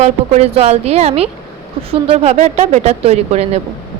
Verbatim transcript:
অল্প করে জল দিয়ে আমি খুব সুন্দরভাবে একটা ব্যাটার তৈরি করে নেব।